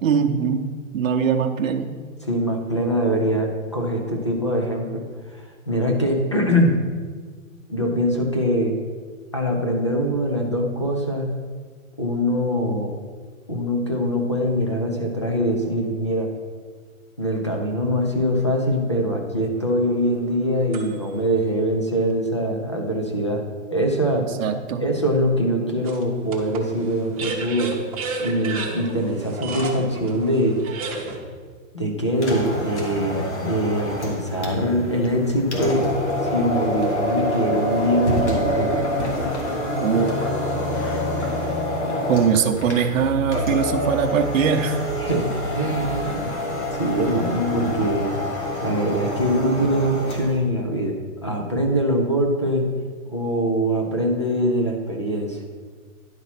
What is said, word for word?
Ujú. Una vida más plena. Sí, más plena debería coger este tipo de ejemplo. Mira que yo pienso que al aprender una de las dos cosas, uno, uno que uno puede mirar hacia atrás y decir, mira, en el camino no ha sido fácil, pero aquí estoy hoy en día y no me dejé vencer de esa adversidad. Esa, Exacto. eso es lo que yo quiero poder decir en un futuro y, y tener esa satisfacción de, de que, de, de alcanzar el éxito sin olvidarme que un día me equivoqué. Uf, con eso pones a filosofar a cualquiera. Sí, hermano, porque la verdad es que uno tiene dos opciones en la vida. Aprende los golpes o aprende de la experiencia.